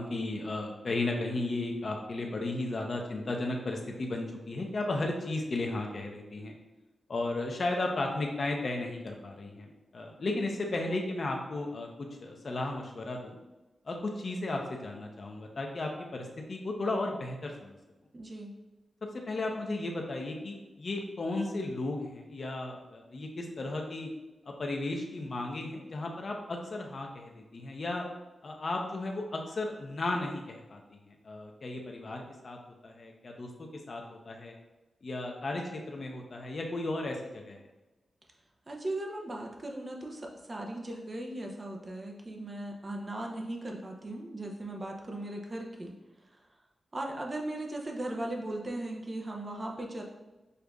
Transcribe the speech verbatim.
कि अ, कहीं न कहीं ये आपके लिए बड़ी ही ज़्यादा चिंताजनक परिस्थिति बन चुकी है कि आप हर चीज़ के लिए हाँ कह देती हैं और शायद आप प्राथमिकताएँ तय नहीं कर पा रही हैं। अ, लेकिन इससे पहले कि मैं आपको अ, कुछ सलाह-मशवरा दूँ अ, कुछ चीज़ें आपसे जानना चाहूँगा ताकि आपकी परिस्थिति को थोड़ा और बेहतर समझ सकूँ। जी। सबसे पहले आप मुझे ये बताइए कि ये कौन-से लोग हैं या अ, ये किस तरह की अ, परिवेश की माँगें हैं जहाँ पर आप अक्सर हाँ कह देती हैं या अ, आप जो है वो अक्सर ना नहीं कह पाती हैं? अ, क्या ये परिवार के साथ होता है? क्या दोस्तों के साथ होता है? या कार्यक्षेत्र में होता है या कोई और ऐसी जगह है? हाँ जी, अगर मैं बात करूँ ना तो स सारी जगह ही ऐसा होता है कि मैं अ, ना नहीं कर पाती हूँ। जैसे मैं बात करूँ मेरे घर की और अगर मेरे जैसे घर वाले बोलते हैं कि हम वहाँ पे चल